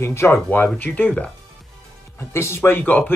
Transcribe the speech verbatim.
Joe, why would you do that? This is where you've got to put